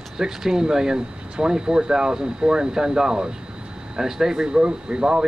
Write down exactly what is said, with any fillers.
sixteen million twenty-four thousand four hundred ten dollars, and a state revolving